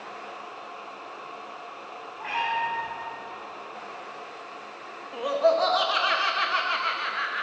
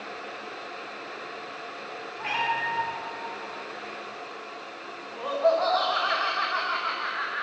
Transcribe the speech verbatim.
(no speech)